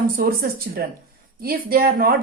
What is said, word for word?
sources children. If they are not